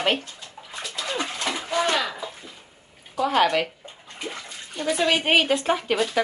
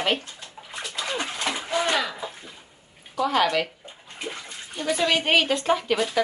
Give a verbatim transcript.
भाई kohe või? no aga sa võid riidest lahti võtta